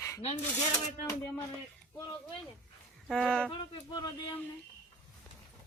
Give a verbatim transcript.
નંદુ ઘેર બેઠા હું અમારે પોરો હોય ને થોડો પોરો દે અમને